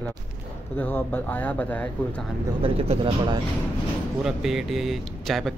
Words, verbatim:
तो देखो अब आया बताया पूरी कहानी। देखो पहले कितना जला पड़ा है, पूरा पेट ये चाय पत्ती